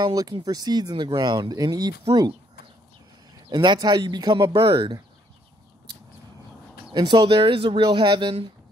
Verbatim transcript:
looking for seeds in the ground and eat fruit. And that's how you become a bird. And so there is a real heaven.